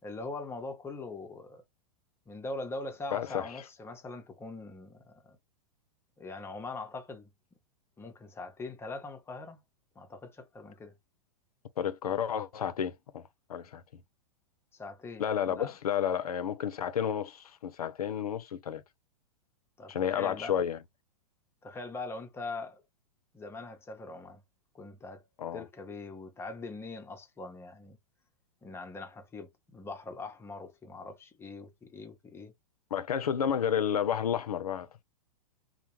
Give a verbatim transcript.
اللي هو الموضوع كله من دولة لدولة ساعة بقى ساعة سهل. ونص مثلا تكون، يعني عمان أعتقد ممكن ساعتين ثلاثة من القاهرة، ما أعتقدش أكتر من كده. طريق القاهرة اه ساعتين، اه حوالي ساعتين. ساعتين لا لا لا لا. بص، لا لا لا، آه، ممكن ساعتين ونص، من ساعتين ونص لثلاثة، طب عشان هي تخيل أبعد بقى، شوية يعني. تخيل بقى لو أنت زمان هتسافر عمان، كنت اه هتركب إيه وتعدي منين أصلا؟ يعني إن عندنا إحنا في البحر الأحمر وفي معرفش إيه وفي إيه وفي إيه. ما كانش قدامك غير البحر الأحمر بقى.